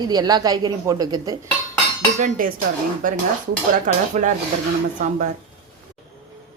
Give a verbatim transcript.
இது எல்லா காய்கறியும் போட்டு வைக்கிறது டிஃப்ரெண்ட் டேஸ்ட்டாக இருக்கும். பாருங்கள் சூப்பராக கலர்ஃபுல்லாக இருக்குது பாருங்கள் நம்ம சாம்பார்.